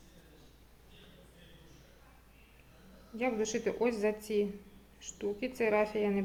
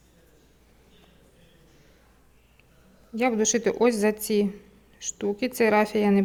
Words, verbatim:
Я буду шити ось за ці штуки. Цей рафія я не